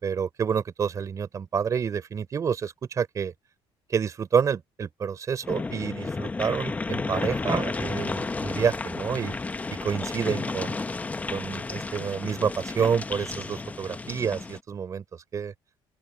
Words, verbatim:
pero qué bueno que todo se alineó tan padre y definitivo, se escucha que que disfrutaron el el proceso y disfrutaron en pareja el el viaje, ¿no? Y y coinciden con con esta misma pasión por esas dos fotografías y estos momentos, qué